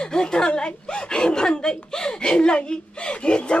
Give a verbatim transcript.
तँलाई भन्दै लागि